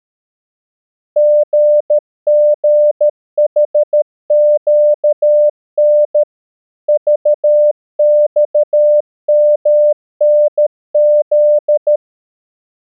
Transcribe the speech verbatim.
(no speech)